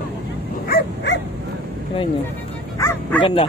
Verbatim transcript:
Kaya niya. Ang ganda.